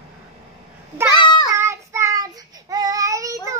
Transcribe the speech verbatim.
Dad, Dad, Dad, I need to